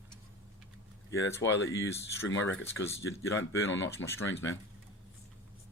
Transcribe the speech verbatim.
Yeah, that's why I let you use string wave rackets, because you, you don't burn or notch my strings, man.